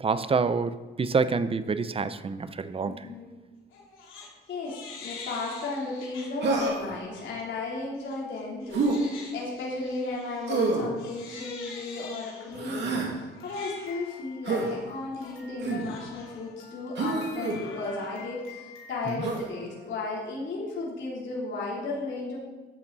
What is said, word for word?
Pasta or pizza can be very satisfying after a long time. Yes, the pasta and the pizza are nice, and I enjoy them too, especially when I want something cheesy or creamy. But I still feel like I can't eat international foods too often because I get tired of the taste, while Indian food gives the wider range of